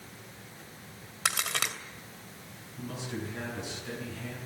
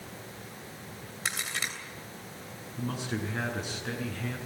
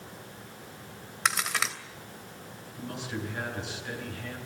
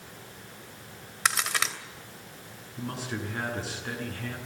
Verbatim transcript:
He must have had a steady hand.